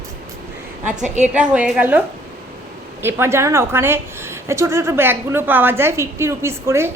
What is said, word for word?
আচ্ছা এটা হয়ে গেল। এরপর জানো না ওখানে ছোটো ছোটো ব্যাগগুলো পাওয়া যায় ফিফটি রুপিস করে।